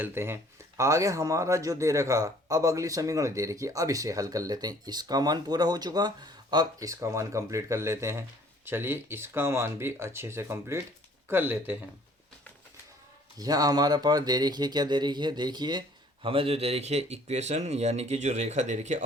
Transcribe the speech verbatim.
चलते हैं आगे। हमारा जो दे रखा, अब अगली समीकरण दे रखी, अब इसे हल कर लेते हैं। इसका मान पूरा हो चुका, अब इसका मान कंप्लीट कर लेते हैं। चलिए इसका मान भी अच्छे से कंप्लीट कर लेते हैं। यहाँ हमारा पास दे रखी है, क्या दे रखी है, देखिए हमें जो दे रखी है इक्वेशन यानी कि जो रेखा दे रखी है